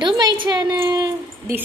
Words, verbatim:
to my channel. This